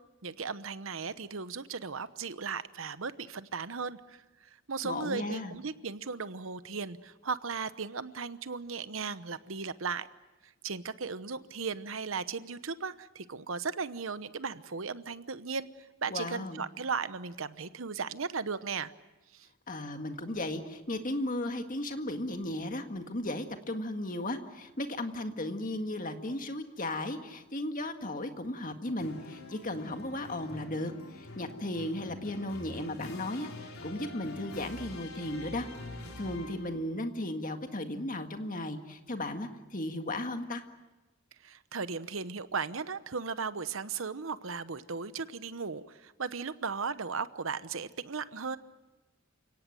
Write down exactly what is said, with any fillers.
Những cái âm thanh này á, thì thường giúp cho đầu óc dịu lại và bớt bị phân tán hơn. Một số Ngộ người thì nha. cũng thích tiếng chuông đồng hồ thiền hoặc là tiếng âm thanh chuông nhẹ nhàng lặp đi lặp lại. Trên các cái ứng dụng thiền hay là trên YouTube á, thì cũng có rất là nhiều những cái bản phối âm thanh tự nhiên. Bạn chỉ cần chọn Wow! cái loại mà mình cảm thấy thư giãn nhất là được nè. À, mình cũng vậy, nghe tiếng mưa hay tiếng sóng biển nhẹ nhẹ đó, mình cũng dễ tập trung hơn nhiều á. Mấy cái âm thanh tự nhiên như là tiếng suối chảy, tiếng gió thổi cũng hợp với mình, chỉ cần không có quá ồn là được. Nhạc thiền hay là piano nhẹ mà bạn nói á, cũng giúp mình thư giãn khi ngồi thiền nữa đó. Thường thì mình nên thiền vào cái thời điểm nào trong ngày, theo bạn á, thì hiệu quả hơn ta? Thời điểm thiền hiệu quả nhất á, thường là vào buổi sáng sớm hoặc là buổi tối trước khi đi ngủ, bởi vì lúc đó đầu óc của bạn dễ tĩnh lặng hơn.